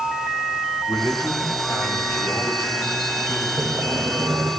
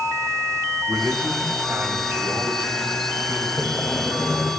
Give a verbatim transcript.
Religion and theology.